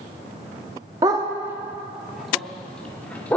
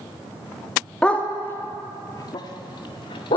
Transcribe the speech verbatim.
(no speech)